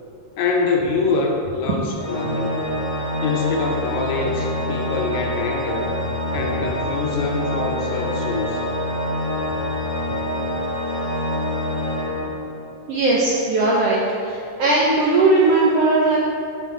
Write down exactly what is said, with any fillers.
and the viewer learns nothing. Instead of knowledge, people get anger and confusion from such shows. Yes, you are right. And do you remember that